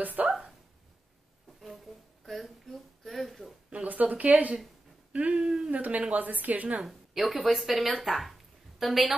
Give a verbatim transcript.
Gostou? Eu queijo, queijo. Não gostou do queijo? Hum, eu também não gosto desse queijo, não. Eu que vou experimentar. Também não